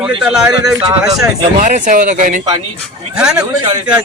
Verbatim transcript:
त्याला भाषा आहे. मारे साहेब काही नाही पाणी